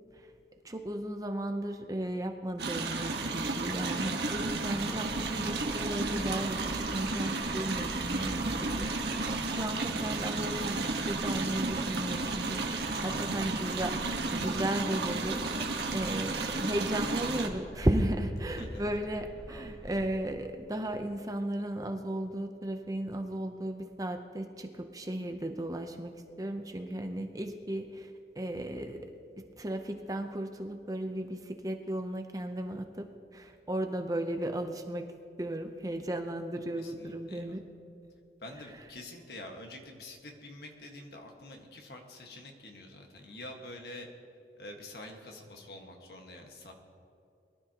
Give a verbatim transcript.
Çok uzun zamandır e, yapmadığım yani kendi yaptığım güzel şu an tekrar alıyorum güzelliğini düşünüyorsunuz. Hakikaten güzel, güzel ve böyle e, heyecanlanıyorum. Böyle e, daha insanların az olduğu, trafiğin az olduğu bir saatte çıkıp şehirde dolaşmak istiyorum. Çünkü hani ilk bir e, trafikten kurtulup böyle bir bisiklet yoluna kendimi atıp orada böyle bir alışmak istiyorum. Heyecanlandırıyor bu durum beni. Ben de kesinlikle ya. Öncelikle bisiklet binmek dediğimde aklıma iki farklı seçenek geliyor zaten. Ya böyle e, bir sahil kasabası olmak zorunda yani